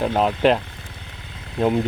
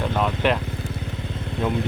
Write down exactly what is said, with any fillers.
đọt nè nhôm